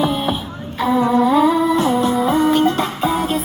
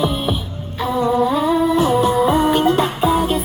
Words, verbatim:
삐딱하게